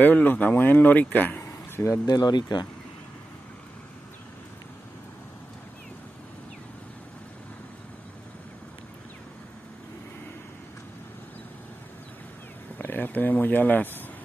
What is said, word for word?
Pueblo, estamos en Lorica, ciudad de Lorica. Por allá tenemos ya las